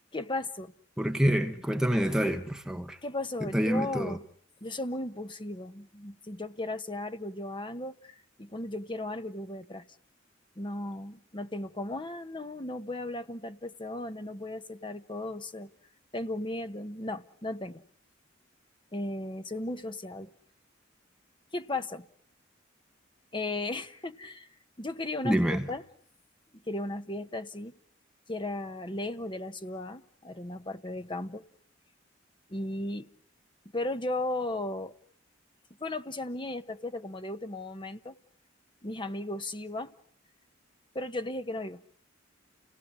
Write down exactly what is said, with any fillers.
¿Qué pasó? ¿Por qué? Cuéntame detalles, por favor. ¿Qué pasó? Detállame Yo, todo. yo soy muy impulsiva. Si yo quiero hacer algo, yo hago. Y cuando yo quiero algo, yo voy atrás. No, no tengo como, ah, no, no voy a hablar con tal persona, no voy a hacer tal cosa, tengo miedo. No, no tengo. Eh, soy muy social. ¿Qué pasó? Eh, yo quería una Dime. fiesta, quería una fiesta así, que era lejos de la ciudad, era una parte de campo. Y, pero yo, fue una opción mía y esta fiesta como de último momento. Mis amigos iban, pero yo dije que no iba.